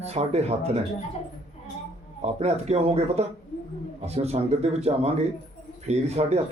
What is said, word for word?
ਸਾਡੇ ਹੱਥ ਨੇ। ਆਪਣੇ ਹੱਥ ਕਿਉਂ ਹੋਗੇ ਪਤਾ? ਅਸੀਂ ਸੰਗਤ ਦੇ ਵਿੱਚ ਆਵਾਂਗੇ ਫੇਰ ਹੀ ਸਾਡੇ ਹੱਥ